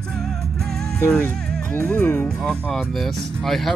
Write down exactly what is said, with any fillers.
There is glue on this. I have